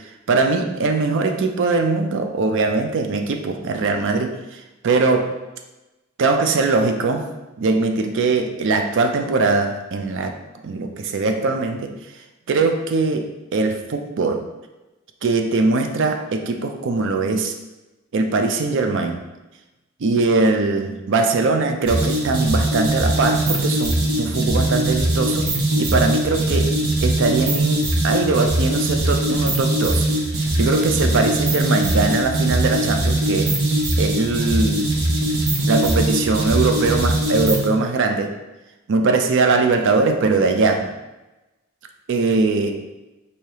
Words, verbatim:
Para mí, el mejor equipo del mundo, obviamente, es mi equipo, el Real Madrid. Pero tengo que ser lógico y admitir que la actual temporada, en, la, en lo que se ve actualmente, creo que el fútbol que te muestra equipos como lo es el Paris Saint-Germain y el Barcelona, creo que están bastante a la par porque son un fútbol bastante vistoso, y para mí creo que estarían ahí debatiéndose top uno, top dos. Yo creo que si el Paris Saint-Germain gana la final de la Champions, que es el, la competición europeo más, europeo más grande, muy parecida a la Libertadores, pero de allá, eh,